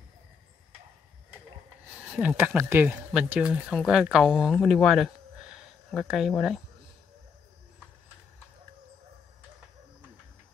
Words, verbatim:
Đang cắt đằng kia mình chưa không có cầu, không có đi qua được, không có cây qua đấy.